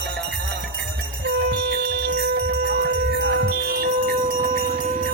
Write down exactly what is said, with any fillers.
(no speech)